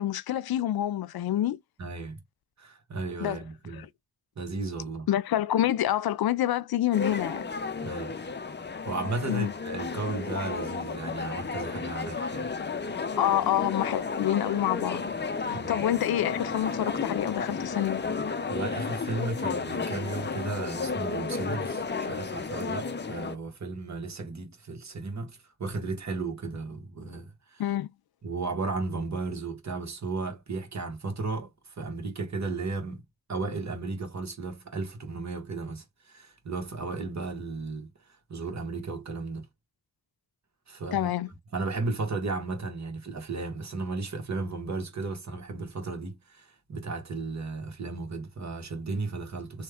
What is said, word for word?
المشكلة فيهم هم، فاهمني؟ ايوه ايوه بس ايوه فعلا. لذيذ والله. بس فالكوميديا اه فالكوميديا بقى بتيجي من هنا يعني. ايوه. وعامة ال- الكوميدي ده لذيذ يعني، عمل كذا حاجة عجبتني. اه اه هم حلوين قوي مع بعض. طب وانت ايه اخر فيلم اتفرجت عليه او دخلت السينما؟ والله آخر فيلم كان من كام يوم كده اسمه سينرز، مش عارف عارفه ولا لأ. آه، هو فيلم لسه جديد في السينما، واخد ريت حلو وكده و- امم. وهو عبارة عن فامبايرز وبتاع، بس هو بيحكي عن فترة في أمريكا كده اللي هي أوائل أمريكا خالص، اللي هو في ألف وتمنمية وكده مثلا، اللي هو في أوائل بقى ال- ظهور أمريكا والكلام ده. ف... تمام. فأنا بحب الفترة دي عامة يعني في الأفلام، بس أنا ماليش في أفلام الفامبايرز كده، بس أنا بحب الفترة دي بتاعت الأفلام وكده، فشدني فدخلته. بس